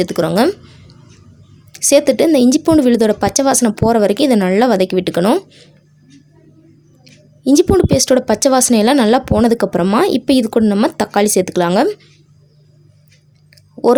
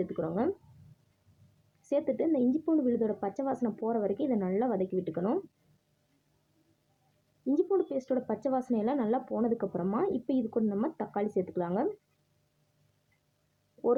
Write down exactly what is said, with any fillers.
சேர்த்துக்கிறோங்க. சேர்த்துட்டு இந்த இஞ்சி பூண்டு விழுதோட பச்சை வாசனை போகிற வரைக்கும் இதை நல்லா வதக்கி விட்டுக்கணும். இஞ்சி பூண்டு பேஸ்ட்டோட பச்சை வாசனையெல்லாம் நல்லா போனதுக்கப்புறமா இப்போ இது கூட நம்ம தக்காளி சேர்த்துக்கலாங்க. ஒரு